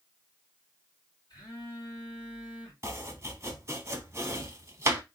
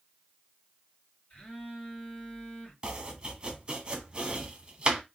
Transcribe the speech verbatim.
(no speech)